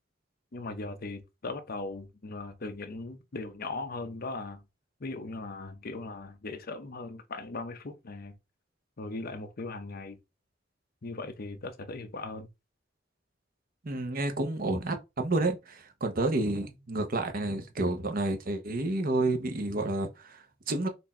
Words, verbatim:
Nhưng mà giờ thì tớ bắt đầu ờ, từ những điều nhỏ hơn, đó là ví dụ như là kiểu là dậy sớm hơn khoảng ba mươi phút nè, rồi ghi lại mục tiêu hàng ngày. Như vậy thì tớ sẽ thấy hiệu quả hơn. Ừ, nghe cũng ổn áp lắm luôn đấy. Còn tớ thì ngược lại này, kiểu dạo này thấy hơi bị gọi là chững